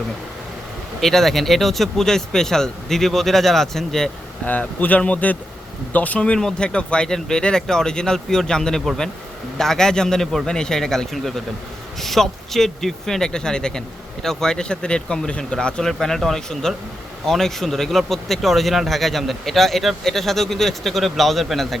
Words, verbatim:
এটা দেখেন, এটা হচ্ছে পূজা স্পেশাল। দিদি বৌদিরা যারা আছেন যে পূজার মধ্যে দশমীর মধ্যে একটা হোয়াইট অ্যান্ড রেডের একটা অরিজিনাল পিওর জামদানি পরবেন, ডাগায় জামদানি পরবেন, এই শাড়িটা কালেকশন করে ফেলবেন। সবচেয়ে ডিফারেন্ট একটা শাড়ি দেখেন, এটা হোয়াইটের সাথে রেড কম্বিনেশন করা, আঁচলের প্যানেলটা অনেক সুন্দর, অনেক সুন্দর। এগুলোর প্রত্যেকটা অরিজিনাল ঢাকায় জামদানি। এটা এটা এটার সাথেও কিন্তু এক্সট্রা করে ব্লাউজের প্যানেল থাকবে।